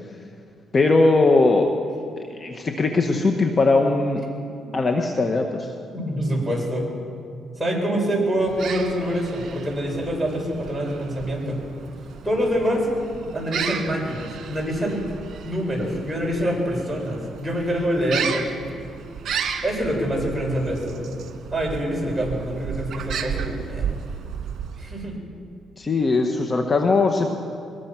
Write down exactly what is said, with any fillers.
Pero, eh, ¿usted cree que eso es útil para un analista de datos? Por supuesto. ¿Sabe cómo se pudo, pudo resolver eso? Porque analizan los datos y patrones de pensamiento. Todos los demás analizan máquinas, analizan números, yo analizo las personas, yo me encargo de leer. Eso es lo que más diferencia de esto. Ay, te vienes el gato, no creo que sea su. Sí, su sarcasmo se